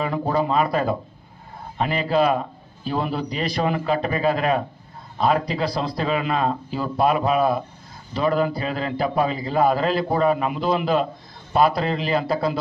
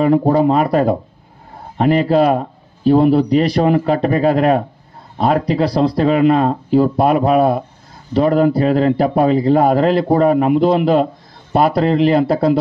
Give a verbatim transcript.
ಕೂಡ ಮಾಡ್ತಾ ಇದ್ದಾವೆ. ಅನೇಕ ಈ ಒಂದು ದೇಶವನ್ನು ಕಟ್ಟಬೇಕಾದ್ರೆ ಆರ್ಥಿಕ ಸಂಸ್ಥೆಗಳನ್ನ ಇವ್ರ ಪಾಲು ಭಾಳ ದೊಡ್ಡದಂತ ಹೇಳಿದ್ರೆ ತಪ್ಪಾಗಲಿಕ್ಕಿಲ್ಲ. ಅದರಲ್ಲಿ ಕೂಡ ನಮ್ಮದು ಒಂದು ಪಾತ್ರ ಇರಲಿ ಅಂತಕ್ಕಂಥ